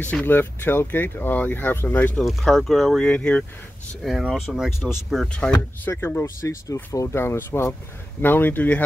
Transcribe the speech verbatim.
Easy lift tailgate. Uh, you have a nice little cargo area in here, and also a nice little spare tire. Second row seats do fold down as well. Not only do you have